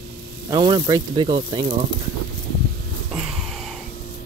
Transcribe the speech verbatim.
I don't want to break the big old thing off.